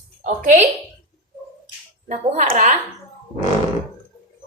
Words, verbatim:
Okay? Nakuha ra?